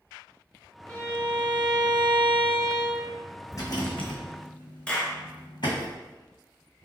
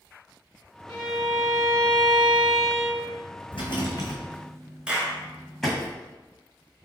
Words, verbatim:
(no speech)